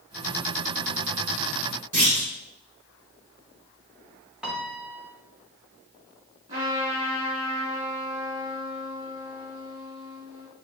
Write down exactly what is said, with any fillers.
(no speech)